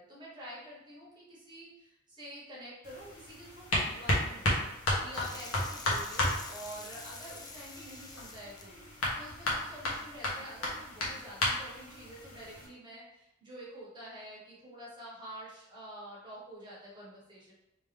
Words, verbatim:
तो मैं ट्राई करती हूँ कि किसी से कनेक्ट करो, किसी के थ्रू कि आप ऐसे और अगर उस टाइम भी नहीं समझा है तो तो उसमें सॉल्यूशन रहता है। अगर बहुत ज़्यादा इंपॉर्टेंट चीज़ है तो डायरेक्टली मैं जो एक होता है कि थोड़ा सा हार्श टॉक हो जाता है कन्वर्सेशन